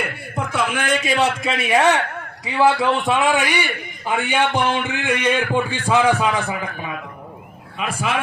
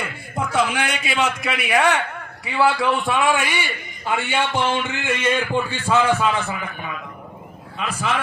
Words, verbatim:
पर तुमने एक ही बात कहनी है कि वह गौशाला रही और यह बाउंड्री रही एयरपोर्ट की सारा सारा सड़क बना दो और सारा